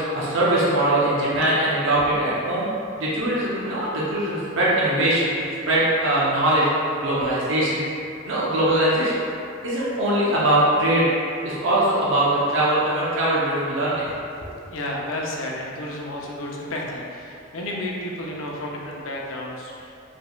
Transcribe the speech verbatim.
a service model in Japan and adopted at home. The tourism, no, the tourism spread innovation, spread uh, knowledge, globalization. No, globalization isn't only about trade; it's also about the travel, you know, travel-driven learning. Yeah, well said. And tourism also builds empathy. When you meet people, you know, from different backgrounds,